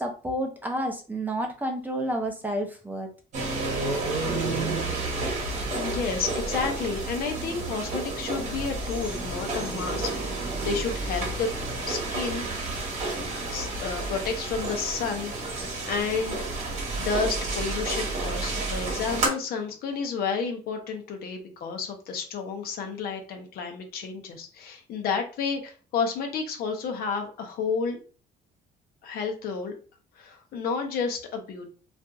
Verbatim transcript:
support us, not control our self worth. Yes, exactly. And I think cosmetics should be a tool, not a mask. They should help the skin uh, protect from the sun and dust pollution also. For example, sunscreen is very important today because of the strong sunlight and climate changes. In that way, cosmetics also have a whole health role, not just a beauty.